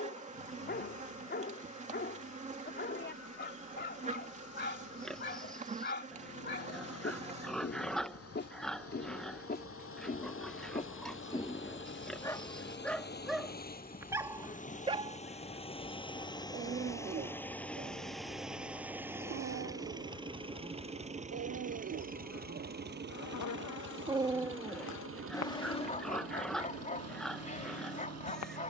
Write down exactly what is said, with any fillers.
(no speech)